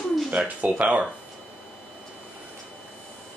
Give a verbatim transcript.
Back to full power.